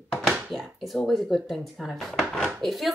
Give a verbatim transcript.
yeah, it's always a good thing to kind of, it feels